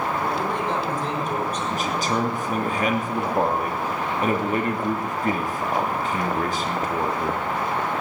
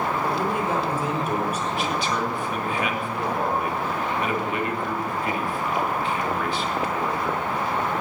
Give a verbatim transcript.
When they got within doors, she turned from the handful of barley, and a belated group of guinea fowl came racing toward her.